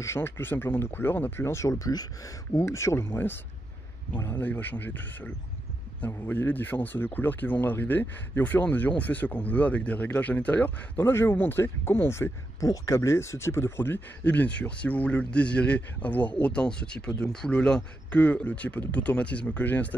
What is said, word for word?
Je change tout simplement de couleur en appuyant sur le plus ou sur le moins. Voilà, là il va changer tout seul. Là, vous voyez les différences de couleurs qui vont arriver et au fur et à mesure on fait ce qu'on veut avec des réglages à l'intérieur. Donc là je vais vous montrer comment on fait pour câbler ce type de produit. Et bien sûr, si vous le désirez avoir autant ce type d'ampoule là que le type d'automatisme que j'ai installé,